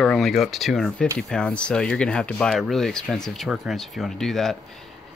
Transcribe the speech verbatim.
or only go up to two hundred fifty pounds, so you're going to have to buy a really expensive torque wrench if you want to do that.